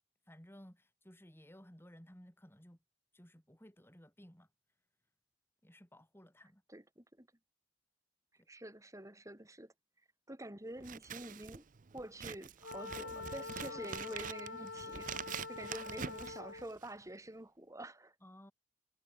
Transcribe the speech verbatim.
反正就是也有很多人，他们可能就就是不会得这个病嘛，也是保护了他们。对对对对，是的，是的，是的，是的，都感觉疫情已经过去好久了，但是确实也因为那个疫情，就感觉没怎么享受大学生活。哦。